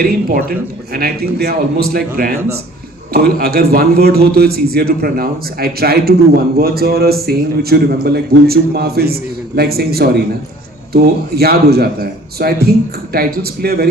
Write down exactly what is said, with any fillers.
very important, and I think they are almost like brands. So, agar one word ho, to it's easier to pronounce. I try to do one words or a saying which you remember, like "Bhul Chuk Maaf" is like saying sorry, na. तो याद हो जाता है. So I think titles play a very